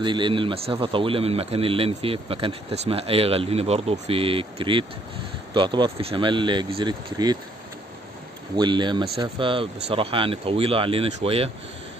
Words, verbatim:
لان المسافه طويله من المكان اللي انا فيه، في مكان حته اسمها اي غليني برضه في كريت، تعتبر في شمال جزيره كريت، والمسافه بصراحه يعني طويله علينا شويه.